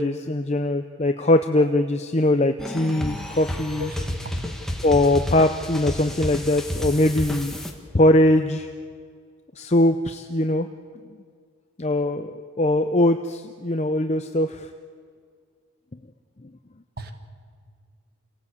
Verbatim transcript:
in general, like hot beverages, you know, like tea, coffee, or pap, you know, something like that, or maybe porridge, soups, you know, or, or oats, you know, all those stuff.